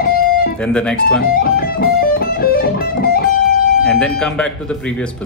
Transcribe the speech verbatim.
then the next one, and then come back to the previous position.